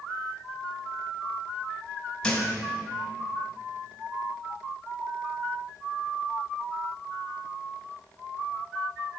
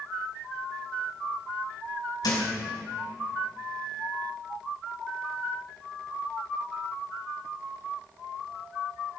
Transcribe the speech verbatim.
(no speech)